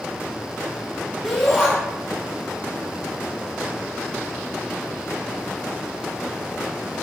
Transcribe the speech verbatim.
(no speech)